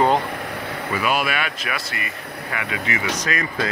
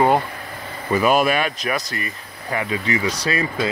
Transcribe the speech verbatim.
With all that, Jesse had to do the same thing.